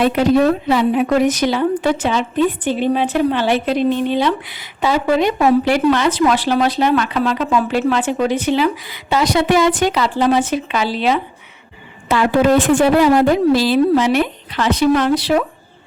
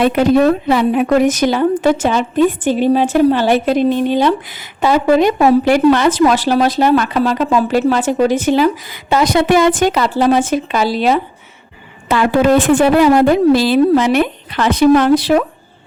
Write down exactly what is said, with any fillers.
মালাইকারিও রান্না করেছিলাম। তো চার পিস চিংড়ি মাছের মালাইকারি নিয়ে নিলাম। তারপরে পমফ্লেট মাছ মশলা মশলা মাখা মাখা পমফ্লেট মাছে করেছিলাম। তার সাথে আছে কাতলা মাছের কালিয়া। তারপরে এসে যাবে আমাদের মেন মানে খাসি মাংস।